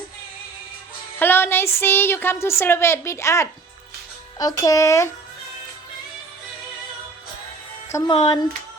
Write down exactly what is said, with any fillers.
Hello, Nancy. You come to celebrate with us. Okay. Come on.